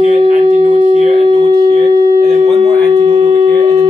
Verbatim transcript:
here, an anti-note here, a note here, and then one more anti-note over here, and then